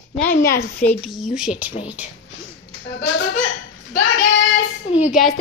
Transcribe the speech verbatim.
Now I'm not afraid to use it, mate. Uh, but, but, but, bye guys! What do you guys think?